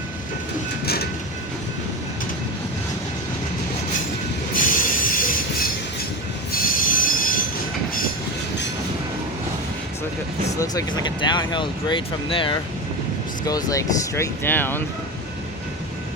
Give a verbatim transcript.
This looks like it's like a downhill grade from there. Just goes like straight down.